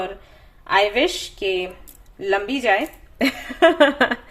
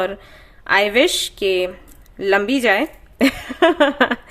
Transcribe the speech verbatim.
और I wish के लंबी जाए